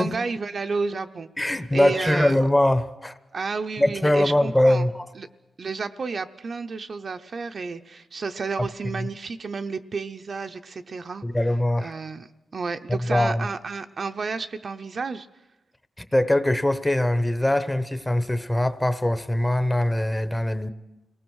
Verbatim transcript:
gars, ils veulent aller au Japon. Et, euh, Naturellement. ah oui, oui, oui, et je Naturellement, quand comprends. même. Le, le Japon, il y a plein de choses à faire et ça, ça a l'air aussi Absolument. magnifique, et même les paysages, et cetera. Également. Euh, ouais, donc c'est un, Enfin, un- un- un voyage que tu envisages? c'est quelque chose que j'envisage, même si ça ne se fera pas forcément dans les, dans les